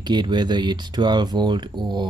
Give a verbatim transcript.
whether it's twelve volt or